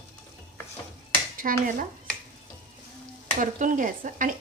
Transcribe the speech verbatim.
छान याला परतून घ्यायचं आणि